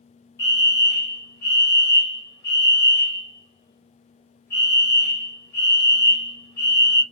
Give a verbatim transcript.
(no speech)